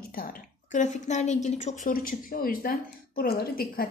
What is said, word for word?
miktarı. Grafiklerle ilgili çok soru çıkıyor. O yüzden buraları dikkat